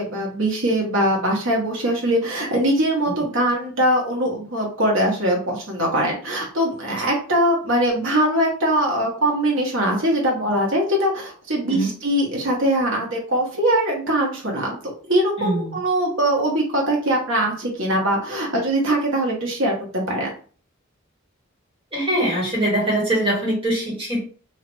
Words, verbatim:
বা বিশে বা বাসায় বসে আসলে নিজের মতো গানটা অনুভব করে আসলে পছন্দ করেন। তো একটা মানে ভালো একটা আ কম্বিনেশন আছে যেটা বলা যায় যেটা হচ্ছে হুম, বৃষ্টি সাথে হাতে কফি আর গান শোনা। তো এরকম হুম। কোনো বা অভিজ্ঞতা কি আপনার আছে কিনা? বা আ যদি থাকে তাহলে একটু শেয়ার করতে পারেন। হ্যাঁ, আসলে দেখা যাচ্ছে যে যখন একটু শীত, শীত